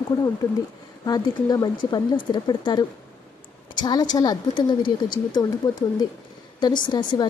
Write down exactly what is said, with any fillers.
కూడా ఉంటుంది. ఆర్థికంగా మంచి పనిలో స్థిరపడతారు. చాలా చాలా అద్భుతంగా వీరి యొక్క జీవితం ఉండబోతుంది. ధనుసు రాశి వారు